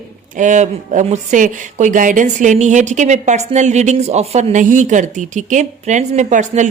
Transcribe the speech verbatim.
मुझसे कोई गाइडेंस लेनी है, ठीक है, मैं पर्सनल रीडिंग्स ऑफर नहीं करती, ठीक है फ्रेंड्स, मैं पर्सनल